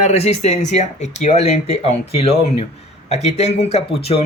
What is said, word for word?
Una resistencia equivalente a un kilo ohmio. Aquí tengo un capuchón